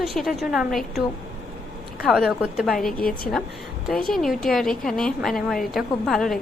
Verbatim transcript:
তো সেটার জন্য আমরা একটু খাওয়া দাওয়া করতে বাইরে গিয়েছিলাম। তো এই যে নিউটিয়ার এখানে মানে আমার এটা খুব ভালো